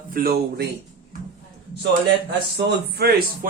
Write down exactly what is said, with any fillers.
flow rate. So let us solve first for